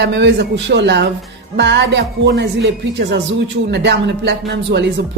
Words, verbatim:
ameweza kushow love baada ya kuona zile picha za Zuchu na Diamond Platnumz walizo